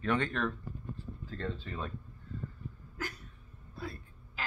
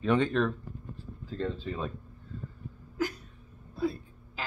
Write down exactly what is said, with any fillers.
You don't get your together till you're like, like